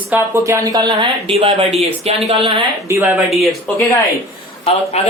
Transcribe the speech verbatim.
इसका आपको क्या निकालना है, dy बाई डी एक्स। क्या निकालना है, dy by D x. Okay guys, अब अगर